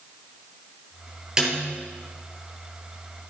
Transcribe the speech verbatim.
(no speech)